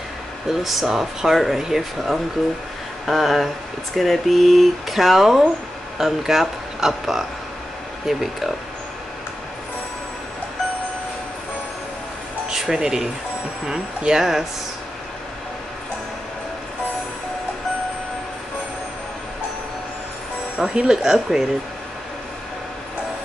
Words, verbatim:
little soft heart right here for Anggu. Uh, it's gonna be Kau anggap apa. Here we go. Trinity. Mm-hmm. Yes. Oh, he looked upgraded.